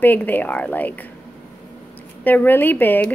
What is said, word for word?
big they are. Like, they're really big.